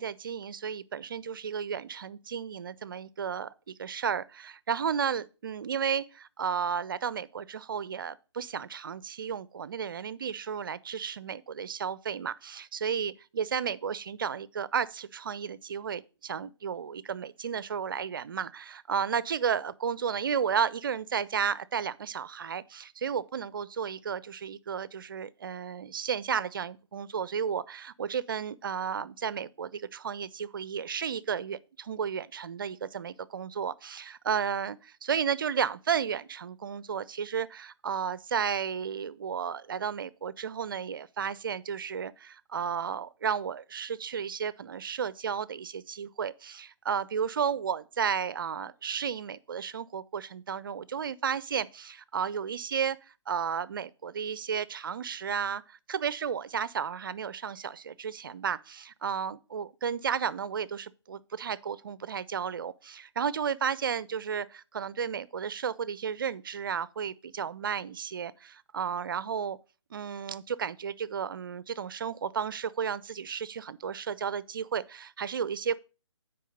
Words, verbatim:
在经营，所以本身就是一个远程经营的这么一个一个事儿。然后呢，嗯，因为呃来到美国之后，也不想长期用国内的人民币收入来支持美国的消费嘛，所以也在美国寻找一个二次创业的机会，想有一个美金的收入来源嘛。呃，那这个呃工作呢，因为我要一个人在家呃带两个小孩，所以我不能够做一个就是一个就是嗯、呃线下的这样一个工作，所以我我这份呃在美国的一个创业机会也是一个远通过远程的一个这么一个工作，呃，所以呢就两份远程工作，其实呃在我来到美国之后呢，也发现就是呃让我失去了一些可能社交的一些机会，呃，比如说我在啊、呃适应美国的生活过程当中，我就会发现，啊、有一些呃美国的一些常识啊，特别是我家小孩还没有上小学之前吧，嗯、我跟家长们我也都是不不太沟通、不太交流，然后就会发现，就是可能对美国的社会的一些认知啊，会比较慢一些，嗯、然后。嗯，就感觉这个，嗯，这种生活方式会让自己失去很多社交的机会，还是有一些